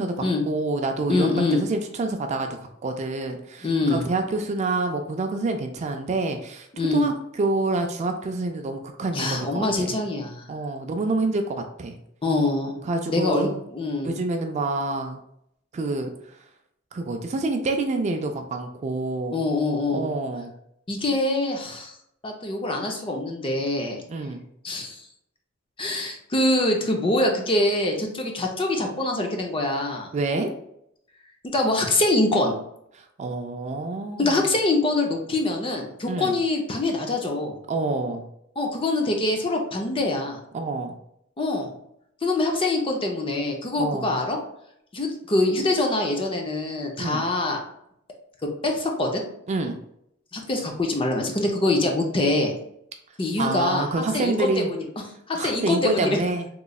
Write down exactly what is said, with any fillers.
도 받고 음. 나도 음, 유학갈 때 음. 선생님 추천서 받아가지고 갔거든. 그러니까 음. 대학 교수나 뭐 고등학교 선생님 괜찮은데 음. 초등학교나 중학교 선생님도 너무 극한 힘들 것 같아. 엉망진창이야. 어, 너무너무 힘들 것 같아. 어. 가지고 내가 얼, 음. 요즘에는 막 그 그 뭐지 선생님 때리는 일도 막 많고. 어, 어, 어. 어. 이게 나 또 욕을 안 할 수가 없는데. 음. 그, 그 뭐야 그게 저쪽이 좌쪽이 잡고 나서 이렇게 된 거야. 왜? 그러니까 뭐 학생 인권. 어. 그러니까 학생 인권을 높이면은 교권이 음. 당연히 낮아져. 어. 어, 그거는 되게 서로 반대야. 어. 어. 그놈의 학생 인권 때문에 그거 어. 그거 알아? 휴, 그 휴대전화 예전에는 다 그 뺐었거든. 응. 학교에서 갖고 있지 말라면서. 근데 그거 이제 못해. 그 이유가 아, 학생 인권 때문이. 학생 인권 때문에.